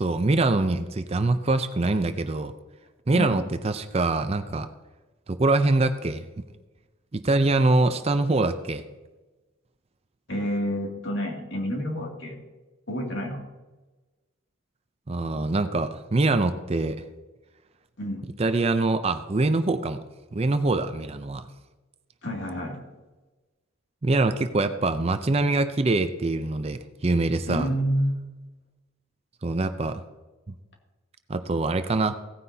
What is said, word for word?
そう、ミラノについてあんま詳しくないんだけど、ミラノって確か、なんか、どこら辺だっけ？イタリアの下の方だっけ？えーっとね、え、南の方だっけ？覚えてないな。ああー、なんか、ミラノって、うん。イタリアの、あ、上の方かも。上の方だ、ミラノは。はいはいはい。ミラノ結構やっぱ街並みが綺麗っていうので有名でうーさ、ん。そう、やっぱ、あと、あれかな。